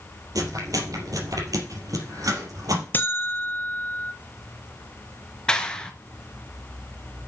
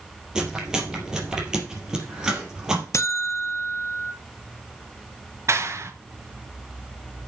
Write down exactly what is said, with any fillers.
(no speech)